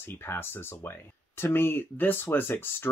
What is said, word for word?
he passes away. To me, this was extreme.